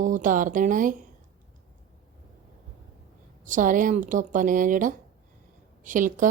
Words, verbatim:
ਉਹ ਉਤਾਰ ਦੇਣਾ ਹੈ। ਸਾਰੇ ਅੰਬ ਤੋਂ ਆਪਾਂ ਨੇ ਆ ਜਿਹੜਾ ਛਿਲਕਾ